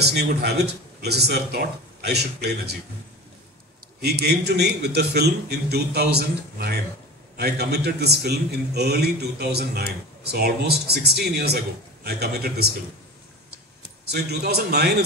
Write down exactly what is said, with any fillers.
Destiny would have it, Blessy sir thought I should play Najib. He came to me with the film in two thousand nine. I committed this film in early two thousand nine. So almost sixteen years ago, I committed this film. So in two thousand nine,